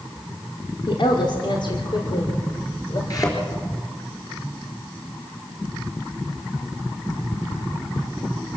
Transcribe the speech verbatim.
The eldest answered quickly,